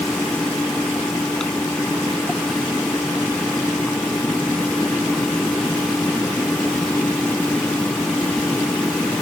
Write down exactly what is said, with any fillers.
(no speech)